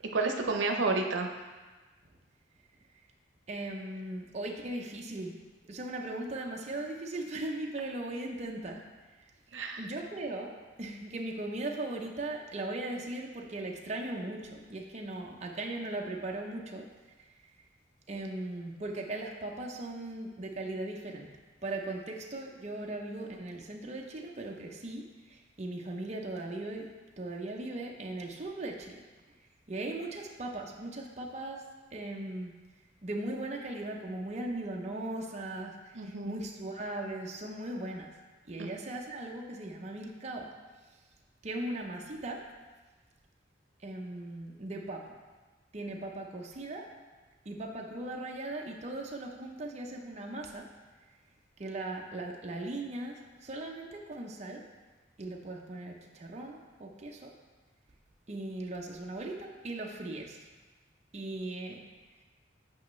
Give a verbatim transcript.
¿Y cuál es tu comida favorita? Eh, hoy qué difícil. Esa es una pregunta demasiado difícil para mí, pero lo voy a intentar. Yo creo que mi comida favorita la voy a decir porque la extraño mucho. Y es que no, acá yo no la preparo mucho. Eh, porque acá las papas son de calidad diferente. Para contexto, yo ahora vivo en el centro de Chile, pero crecí y mi familia todavía vive, todavía vive en el sur de Chile. Y hay muchas papas, muchas papas eh, de muy buena calidad, como muy almidonosas, uh-huh. muy suaves, son muy buenas. Y allá uh-huh. se hace algo que se llama milcao, que es una masita eh, de papa. Tiene papa cocida y papa cruda rallada y todo eso lo juntas y haces una masa que la, la, la aliñas solamente con sal y le puedes poner chicharrón o queso y lo haces una bolita y lo fríes. Y